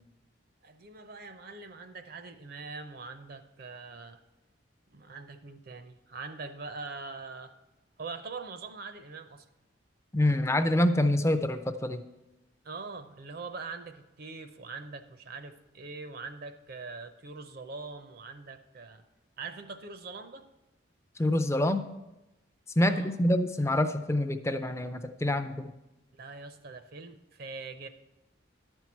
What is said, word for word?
قديمة بقى يا معلم، عندك عادل إمام، وعندك آه، عندك مين تاني؟ عندك بقى، هو يعتبر معظمها عادل إمام أصلا. امم عادل امام كان مسيطر الفتره دي. اه، اللي هو بقى عندك الكيف، وعندك مش عارف ايه، وعندك آه، طيور الظلام، وعندك آه، عارف انت طيور الظلام ده؟ طيور الظلام، سمعت الاسم ده بس ما اعرفش الفيلم بيتكلم عن ايه، ما تحكي لي عنه كده. لا يا اسطى، ده فيلم فاجر.